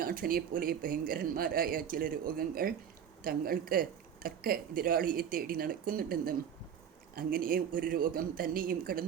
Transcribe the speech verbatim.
നാഥനെ പോലെ ഭയങ്കരന്മാരായ ചില രോഗങ്ങൾ തങ്ങൾക്ക് തക്ക എതിരാളിയെ തേടി നടക്കുന്നുണ്ടെന്നും അങ്ങനെ ഒരു രോഗം തന്നെയും കടന്നു